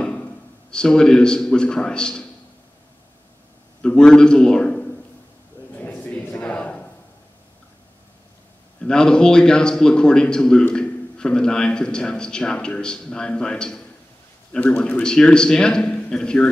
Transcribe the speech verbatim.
so it is with Christ. The word of the Lord. Thanks be to God. And now the Holy Gospel according to Luke from the ninth and tenth chapters. And I invite everyone who is here to stand, and if you're